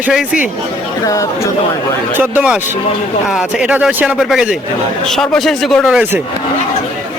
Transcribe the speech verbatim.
হয়েছি চোদ্দ মাস। আচ্ছা, এটা হচ্ছে ছিয়ানব্বই প্যাকেজে সর্বশেষ যে গরুটা রয়েছে